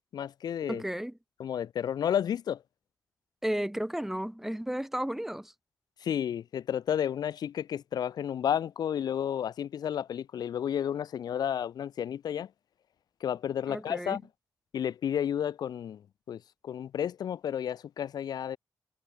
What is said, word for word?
más que Ok. de como de terror. ¿No la has visto? Eh, creo que no. ¿Es de Estados Unidos? Sí, se trata de una chica que s trabaja en un banco y luego así empieza la película, y luego llega una señora, una ancianita ya, que va a perder la casa Ok. y le pide ayuda con, pues, con un préstamo, pero ya su casa ya de